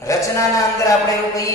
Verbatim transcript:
રચનાના અંદર આપણે એવું કહીએ